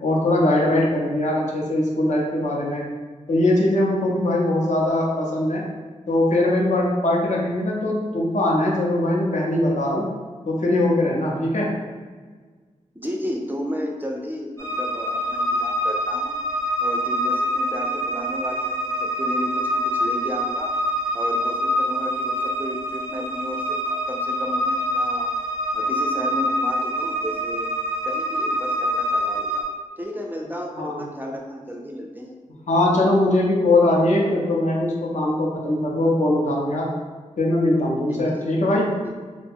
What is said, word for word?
और थोड़ा guide wide करेंगे यार अच्छे से स्कूल लाइफ के बारे में। तो ये चीजें उनको भी भाई बहुत ज्यादा पसंद है। तो फेयरवेल पार्टी रखेंगे ना, तो तुमको आना है जरूर भाई, मैं पहले ही बता रहा हूँ। तो फ्री होके रहना, ठीक है। जी जी, तो मैं जल्द ही मतलब अपना इंतजाम करता हूँ। और जूनियर्स इतने प्यार से बुलाने वाले हैं तो उन सबके लिए भी कुछ न कुछ लेके आऊँगा। और कोशिश करूँगा कि उन सबको एक ट्रिप में अपनी ओर से कम से कम उन्हें अ, किसी शहर में घुमा तो दूँ, जैसे कहीं भी एक बस यात्रा करवा देता। ठीक है, मिलता हूँ, फिर अपना हाँ ख्याल रखना, जल्दी मिलते हैं। हाँ चलो, मुझे भी कॉल आ रही है एक, तो मैं भी इसको काम को खत्म कर लूँ और कॉल उठा लूँ यार। फिर मैं मिलता हूँ ठीक तुमसे, है ठीक है भाई। ठीक।